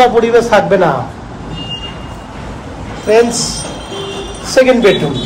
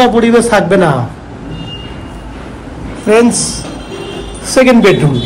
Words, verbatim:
পরিবেশ থাকবে না। Friends, second bedroom.